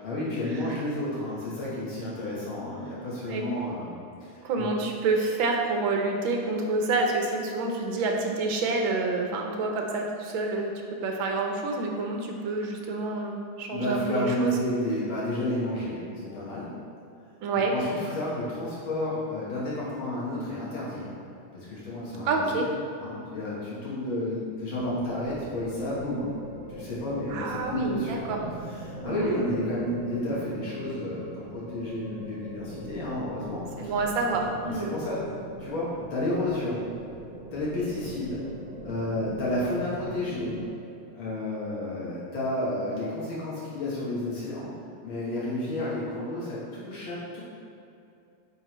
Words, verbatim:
Ah oui, puis elle mange les autres, hein, c'est ça qui est aussi intéressant, hein. Il y a pas Et seulement, heu comment tu peux faire pour, heu, lutter contre ça? Parce que c'est vrai que souvent tu te dis à petite échelle, heu, enfin toi comme ça tout seul, heu, tu peux pas faire grand chose, mais comment tu peux justement, heu, changer Bah, un peu faire les choses? les les bah, déjà les manger, c'est pas mal. Heu, Ouais. ensuite, il faut savoir que le transport, heu, d'un département à un autre est interdit, hein, parce que justement elles sont Ah OK. agressives, hein. Il y a tu tombes de des gendarmes t'arrêtent, toi ils savent, nous on tu le sais pas, mais là ça Ah tombe oui, dessus, quoi. d'accord. Ah oui, oui, non, mais il y a quand même l'État fait des choses, heu, pour protéger notre biodiversité, hein, heureusement. C'est bon à savoir. Mais c'est pour ça, tu vois? Tu as l'érosion, tu as les pesticides, heu, tu as la faune à protéger, heu, tu as, heu, les conséquences qu'il y a sur les océans, mais les rivières et les cours d'eau, ça touche à tout.